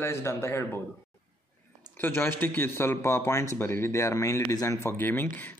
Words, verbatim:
ಅಂತ ಹೇಳ್ಬೋದು. So joystick ಸ್ವಲ್ಪ ಪಾಯಿಂಟ್ಸ್ ಬರೀರಿ. They are mainly design for gaming.